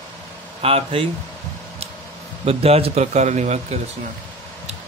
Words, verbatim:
આ થઈ બધા જ પ્રકારની વાક્ય રચના।